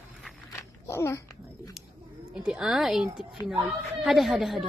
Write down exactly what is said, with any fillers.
Yan na. Inti, ah, inti Pinoy. Hada, hada, hada.